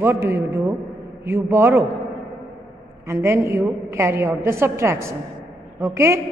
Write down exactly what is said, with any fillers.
What do you do? You borrow and then you carry out the subtraction. Okay?